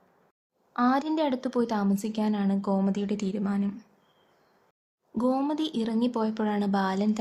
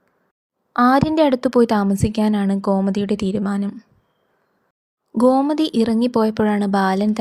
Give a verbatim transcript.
ആര്യൻ്റെ അടുത്ത് പോയി താമസിക്കാനാണ് ഗോമതിയുടെ തീരുമാനം. ഗോമതി ഇറങ്ങിപ്പോയപ്പോഴാണ് ബാലൻ